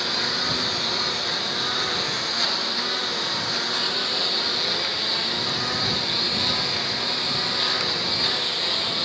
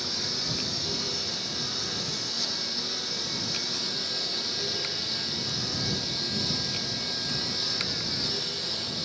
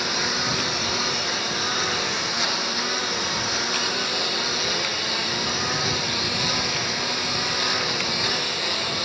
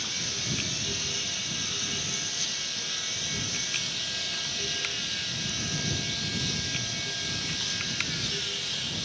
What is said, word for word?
(no speech)